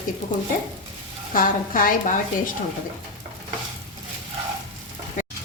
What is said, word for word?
తిప్పుకుంటే కారం కాయ బాగా టేస్ట్ ఉంటుంది.